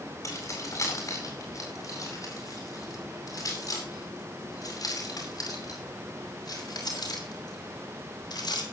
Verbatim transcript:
(no speech)